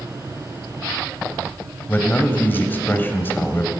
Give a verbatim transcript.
But none of these expressions, however,